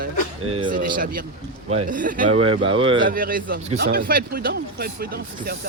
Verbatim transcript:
C'est euh... déjà bien. Ouais, bah ouais, bah ouais. Vous avez raison. Parce que non, ça... mais faut être prudent, faut être prudent, c'est certain.